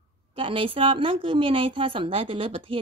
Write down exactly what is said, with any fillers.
cả này sọpนั่นคือมีในท่าสำได้แต่เลยประเทศ